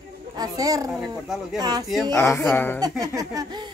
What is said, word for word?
hacer... Para recordar los viejos tiempos. Ajá.